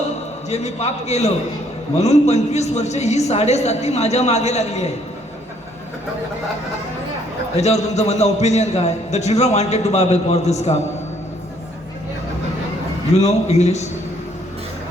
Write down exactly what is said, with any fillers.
जे मी पाप केलं म्हणून पंचवीस वर्ष ही साडेसाती माझ्या मागे लागली आहे. त्याच्यावर तुमचं म्हणणं ओपिनियन काय? The children wanted to bye for दिस काम. You know English?